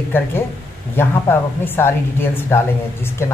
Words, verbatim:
करके यहाँ पर आप अपनी सारी डिटेल्स डालेंगे जिसके